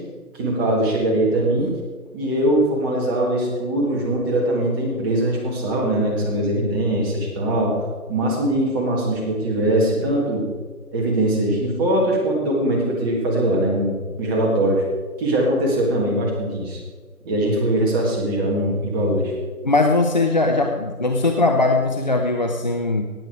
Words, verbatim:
que no caso chegaria até mim, e eu formalizava isso tudo junto diretamente à empresa responsável, né, anexando as evidências e tal, o máximo de informações que eu tivesse, tanto evidências de fotos quanto documento que eu teria que fazer lá, né, os relatórios, que já aconteceu também bastante isso. E a gente foi ressarcido já nos valores. Mas você já, já, no seu trabalho, você já viu assim